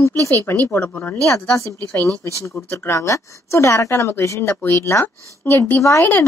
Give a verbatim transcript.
Simplify பண்ணி போட போறோம் இல்லையா, அதுதான் சிம்பிளிஃபைன்னு கொஸ்டின் கொடுத்துருக்காங்க. ஸோ டைரக்டா நம்ம கொஸ்டின்ல போயிடலாம். இங்க டிவைடட்